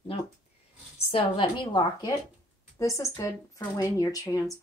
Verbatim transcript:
Nope. So let me lock it. This is good for when you're transporting.